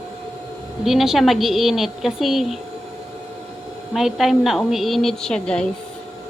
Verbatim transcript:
Hindi na siya mag-iinit kasi may time na umiinit siya guys.